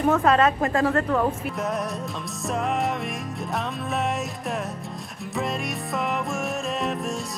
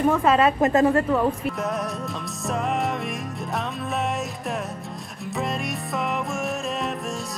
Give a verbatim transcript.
Sara, cuéntanos de tu outfit. I'm sorry that I'm like that. I'm ready for whatever's